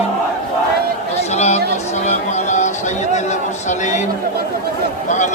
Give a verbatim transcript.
Wassalatu wassalamu ala sayyidil mursalin.